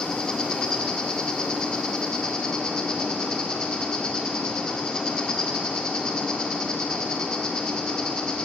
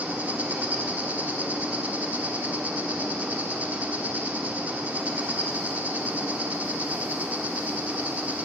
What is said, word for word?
(no speech)